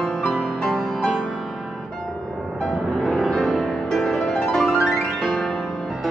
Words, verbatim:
(no speech)